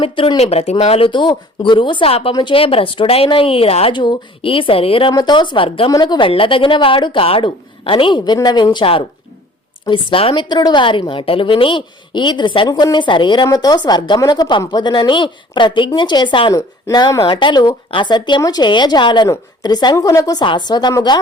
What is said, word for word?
మిత్రుణ్ణి బ్రతిమాలుతూ, గురువు శాపముచే భ్రష్టుడైన ఈ రాజు ఈ శరీరముతో స్వర్గమునకు వెళ్లదగిన వాడు కాడు అని విన్నవించారు. విశ్వామిత్రుడు వారి మాటలు విని, ఈ త్రిశంకుని శరీరముతో స్వర్గమునకు పంపుదనని ప్రతిజ్ఞ చేశాను. నా మాటలు అసత్యము చేయజాలను. త్రిశంకునకు శాశ్వతముగా